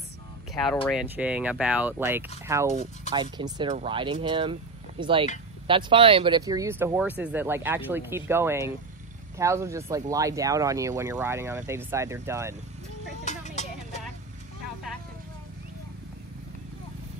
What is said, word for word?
cattle ranching about like how I'd consider riding him. He's like, that's fine, but if you're used to horses that like actually keep going, cows will just like lie down on you when you're riding them if they decide they're done. Kristen, help me get him back. Cow fashion.